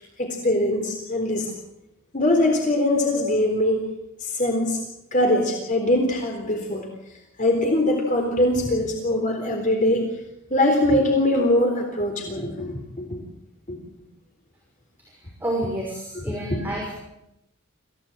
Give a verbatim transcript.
experience and listen. Those experiences gave me sense, courage I didn't have before. I think that confidence spills over everyday life, making me more approachable. Oh, yes, even I